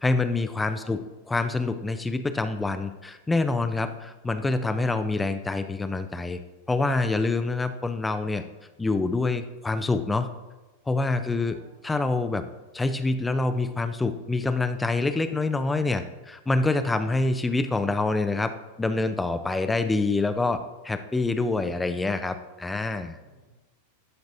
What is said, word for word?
ให้มันมีความสุขความสนุกในชีวิตประจำวันแน่นอนครับมันก็จะทำให้เรามีแรงใจมีกำลังใจเพราะว่าอย่าลืมนะครับคนเราเนี่ยอยู่ด้วยความสุขเนาะเพราะว่าคือถ้าเราแบบใช้ชีวิตแล้วเรามีความสุขมีกำลังใจเล็กๆน้อยๆเนี่ยมันก็จะทำให้ชีวิตของเราเนี่ยนะครับดำเนินต่อไปได้ดีแล้วก็แฮปปีด้วยอะไรอย่างเงี้ยครับอา